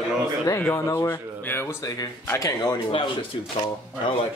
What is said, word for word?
They ain't going nowhere. Yeah, we'll stay here. I can't go anywhere. It's just too tall. I don't like